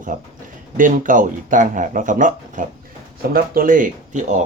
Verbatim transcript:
ครับเด่นเก่าอีกต่างหากเนาะครับเนาะครับสำหรับตัวเลขที่ออก